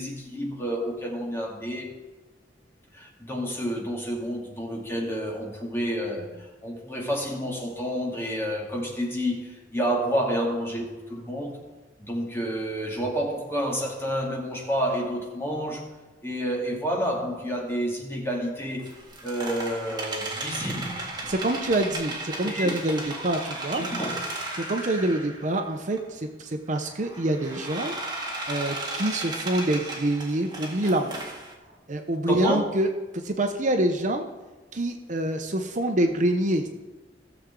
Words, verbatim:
déséquilibre auquel on est amené dans ce, dans ce monde dans lequel euh, on, pourrait, euh, on pourrait facilement s'entendre. Et euh, comme je t'ai dit, il y a à boire et à manger pour tout le monde. Donc euh, je ne vois pas pourquoi un certain ne mange pas et d'autres mangent. Et, euh, et voilà, donc il y a des inégalités euh, visibles. C'est comme tu as dit, c'est comme tu as dit dès le départ, tu vois. C'est comme tu as dit dès le départ, en fait, c'est parce qu'il y a des gens euh, qui se font des guerriers pour Milan. Euh, oubliant que c'est parce qu'il y a des gens qui euh, se font des greniers.